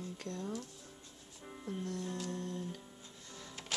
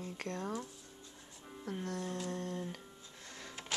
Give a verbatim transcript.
There we go. And then